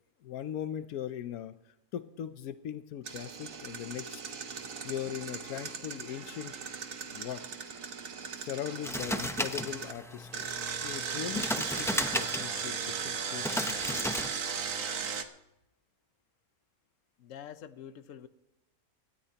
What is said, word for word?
One moment you're in a tuk tuk zipping through traffic, and the next you're in a tranquil ancient walk surrounded by incredible artistry. It really teaches you to appreciate different states of life. That's a beautiful way.